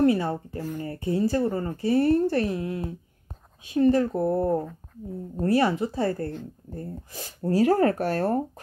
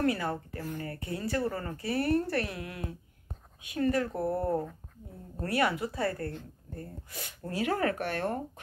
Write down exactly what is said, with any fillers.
이 나오기 때문에 개인적으로는 굉장히 힘들고 운이 안 좋다 해야 되는데 운이라 할까요?